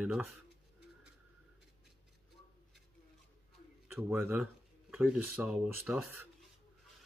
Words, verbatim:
enough to weather, including Star Wars stuff.